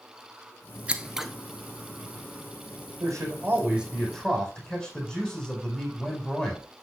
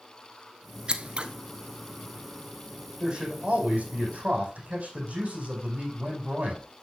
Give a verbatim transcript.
There should always be a trough to catch the juices of the meat when broiled.